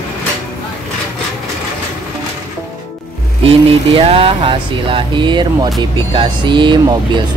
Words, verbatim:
Ini dia hasil akhir modifikasi mobil